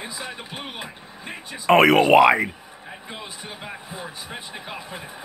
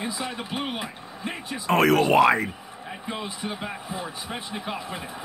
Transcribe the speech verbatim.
Inside the blue line. Nate just oh, you were wide. That goes to the backboard. Svechnikov with it.